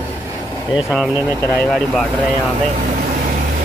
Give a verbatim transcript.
ये सामने में चराई गाड़ी बाट रहे हैं यहाँ पे।